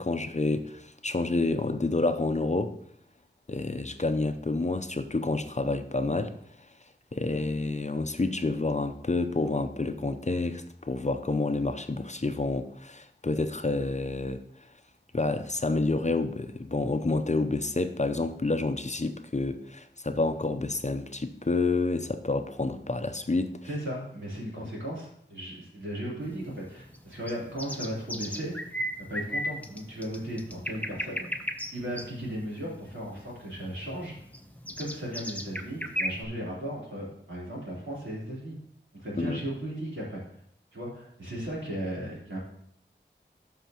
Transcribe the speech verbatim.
quand je vais changer des dollars en euros, et je gagne un peu moins, surtout quand je travaille pas mal. Et ensuite, je vais voir un peu pour voir un peu le contexte, pour voir comment les marchés boursiers vont peut-être euh, bah, s'améliorer ou bon, augmenter ou baisser. Par exemple, là, j'anticipe que ça va encore baisser un petit peu et ça peut reprendre par la suite. C'est ça, mais c'est une conséquence de la géopolitique en fait. Parce que regarde, quand ça va trop baisser, tu vas pas être content. Donc tu vas voter pour telle personne, il va appliquer des mesures pour faire en sorte que ça change. Et comme ça vient des États-Unis, ça va changer les rapports entre, par exemple, la France et les États-Unis. Donc ça devient géopolitique après. Tu vois, et c'est ça qui est, qui est